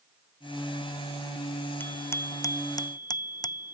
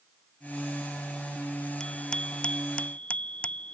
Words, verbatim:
(no speech)